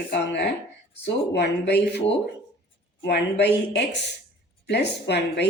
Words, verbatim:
இருக்காங்க. So one by four one by X plus one by